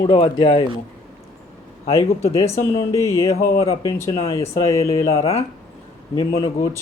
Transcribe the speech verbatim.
మూడవ అధ్యాయము. ఐగుప్తు దేశం నుండి యెహోవా రప్పించిన ఇశ్రాయేలీయులారా, మిమ్మును గూర్చి